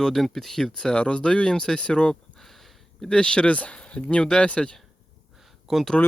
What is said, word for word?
Один підхід – це роздаю їм цей сироп. І десь через днів десять контролюю.